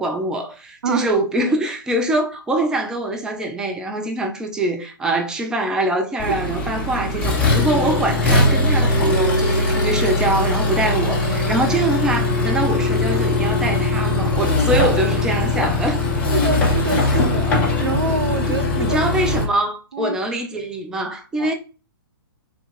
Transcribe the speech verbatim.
管我，就是我比如比如说我很想跟我的小姐妹，然后经常出去呃吃饭啊、聊天啊、聊八卦这种。如果我管她跟她的朋友就是出去社交，然后不带我，然后这样的话，难道我社交就一定要带她吗？我所以我就是这样想的。然后我觉得你知道为什么我能理解你吗？因为